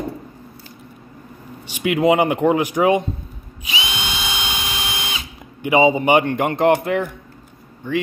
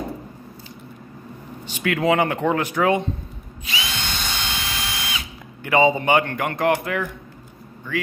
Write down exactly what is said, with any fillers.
Speed one on the cordless drill. Get all the mud and gunk off there.